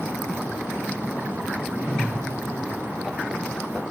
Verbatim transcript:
(no speech)